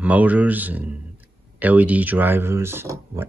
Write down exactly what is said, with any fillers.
motors and L E D drivers, what